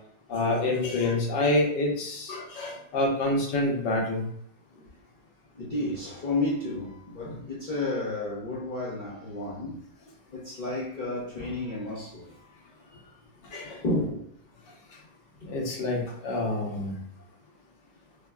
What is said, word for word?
uh, influence. I it's a constant battle. It is for me too, but it's a worthwhile na- one. It's like uh, training a muscle. It's like um,